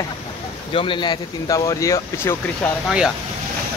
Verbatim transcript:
जो हम लेने आए थे तीन तावा, और ये पीछे वो क्रिश आ रहा है। कहाँ गया?